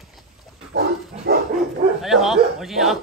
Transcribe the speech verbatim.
大家好，我是金阳。